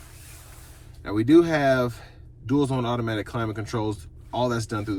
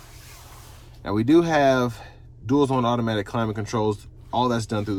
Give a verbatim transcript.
Now we do have dual zone automatic climate controls. All that's done through